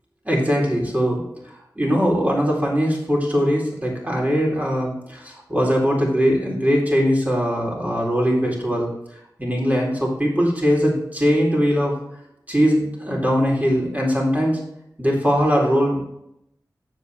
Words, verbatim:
Exactly. So, you know, one of the funniest food stories like I read uh, was about the great, great Chinese uh, uh, rolling festival in England. So people chase a giant wheel of cheese uh, down a hill, and sometimes they fall or roll